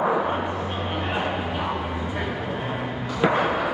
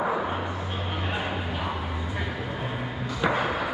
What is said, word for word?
(no speech)